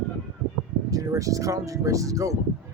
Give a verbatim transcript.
Generations come, generations go.